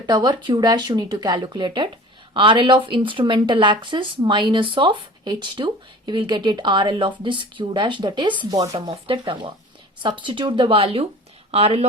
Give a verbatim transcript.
our Q dash you need to calculate it. R L of instrumental axis minus of H two. You will get it R L of this Q dash, that is bottom of the tower. Substitute the value. R L